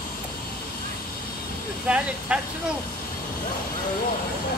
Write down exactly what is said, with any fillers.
Is that intentional?